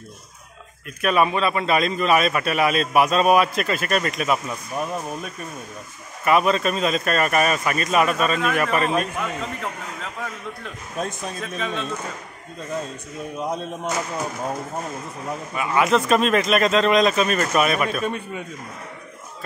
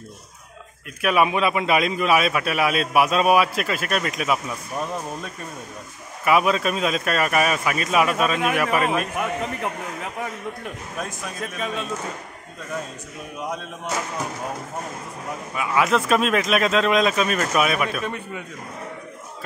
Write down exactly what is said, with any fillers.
इतक्या लांबून आपण डाळिंब घेऊन आळे फाट्याला आलेत, बाजारभाव आजचे कसे काय भेटलेत आपणास? बाजारभाव लय कमी झाले. का बरं कमी झालेत? काय काय सांगितलं आडतदारांनी, व्यापाऱ्यांनी? कमी खपलं, व्यापाऱ्यांनी लुटलं, काहीच सांगितलं लुटलं. काय सगळं आलेलं मालाचा भाव आजच कमी भेटला का दरवेळेला कमी भेटतो आळे फाट्यावर? कमीच मिळते.